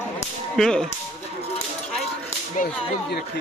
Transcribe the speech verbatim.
Dạ.